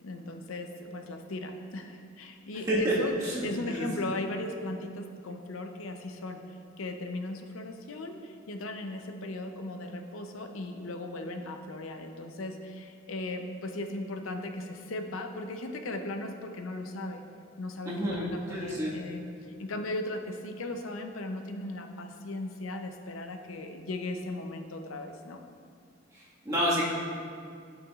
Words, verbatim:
Entonces, pues las tira. Y eso es un ejemplo, hay varias plantitas con flor que así son, que terminan su floración y entran en ese periodo como de reposo y luego vuelven a florear. Entonces, eh, pues sí es importante que se sepa, porque hay gente que de plano es porque no lo sabe, no sabe que van a Ujú, sí, florear. sí. Eh, en cambio hay otras que sí que lo saben, pero no tienen la paciencia de esperar a que llegue ese momento otra vez, ¿no? No, sí.